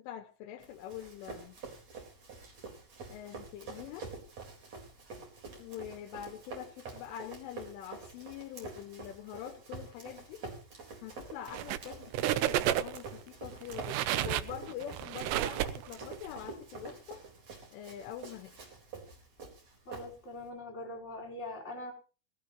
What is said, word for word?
قطع الفراخ الاول هتقليها، وبعد كده تحط بقى عليها العصير والبهارات وكل الحاجات دي، هتطلع احلى فراخ خفيفه وحلوه. وبرده ايه عشان برده تتلخبطي هبعتلك اللفه اول ما نفتح. خلاص تمام، انا هجربها. هي انا